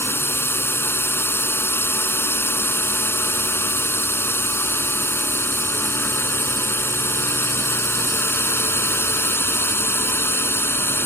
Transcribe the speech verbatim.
(no speech)